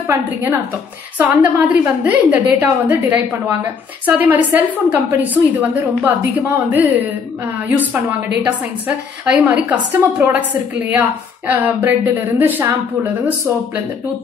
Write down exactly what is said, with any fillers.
பண்றீங்கன்னு அர்த்தம். சோ அந்த மாதிரி வந்து இந்த டேட்டா வந்து டிரைவ் பண்ணுவாங்க. சோ அதே மாதிரி செல்போன் கம்பெனிஸும் இது வந்து ரொம்ப அதிகமா வந்து யூஸ் பண்ணுவாங்க டேட்டா சயின்ஸ். அதே மாதிரி கஸ்டமர் ப்ராடக்ட்ஸ் இருக்கு இல்லையா, பிரெட்ல இருந்து ஷாம்பூல இருந்து சோப்ல இருந்து டூத்